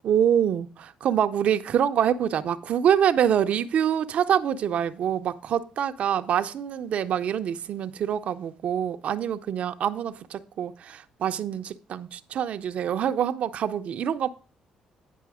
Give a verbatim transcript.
오, 그럼 막 우리 그런 거 해보자. 막 구글맵에서 리뷰 찾아보지 말고 막 걷다가 맛있는데 막 이런 데 있으면 들어가 보고 아니면 그냥 아무나 붙잡고 맛있는 식당 추천해 주세요 하고 한번 가보기. 이런 거